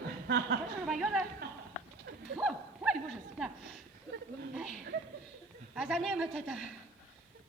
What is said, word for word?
Proszę majora. O, oj, Boże, tak. A za niemy teta.